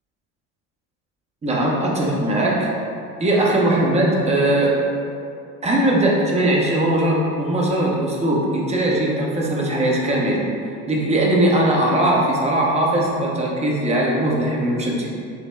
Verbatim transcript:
نعم، أتفق معك. يا أخي محمد، أه هل مبدأ ثمانية وعشرين هو مجرد مجرد أسلوب إنتاجي أم فلسفة حياة كاملة؟ لك- لأنني أنا أراه في صراحة فلسفة تركيز في عالم مزدحم بالمشتت.